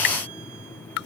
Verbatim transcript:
(no speech)